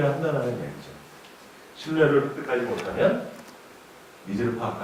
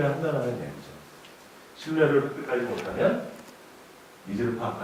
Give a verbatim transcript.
한다는 얘기죠. 신뢰를 획득하지 못하면 니즈를 파악하는